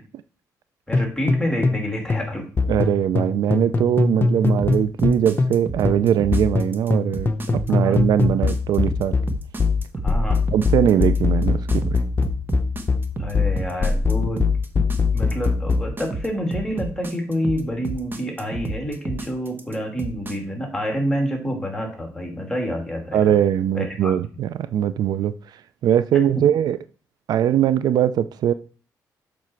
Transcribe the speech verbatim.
मैं रिपीट में देखने के लिए तैयार हूँ। अरे भाई मैंने तो मतलब मार्वल की जब से एवेंजर एंड गेम आई ना और अपना आयरन मैन बना टोनी स्टार्क की, हाँ अब से नहीं देखी मैंने उसकी कोई। अरे यार वो मतलब तब से मुझे नहीं लगता कि कोई बड़ी मूवी आई है, लेकिन जो पुरानी मूवीज है ना, आयरन मैन जब वो बना था भाई मजा ही आ गया था यार। अरे मत पहली बार। बोल यार, मत बोलो। वैसे मुझे आयरन मैन के बाद सबसे